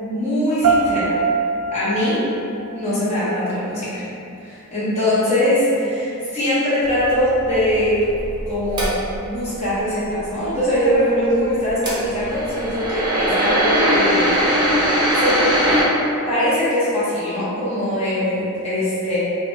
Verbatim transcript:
muy sincera. A mí no se me da tanto la cocina. Entonces, siempre trato de como buscar recetas, ¿no? Entonces, ahorita, por ejemplo, tú que me estabas platicando, siento que es algo que se- parece que es fácil, ¿no? Como de, este,